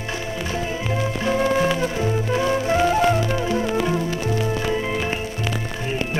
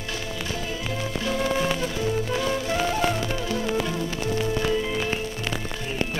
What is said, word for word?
(no speech)